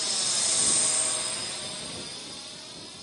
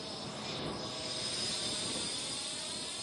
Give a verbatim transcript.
(no speech)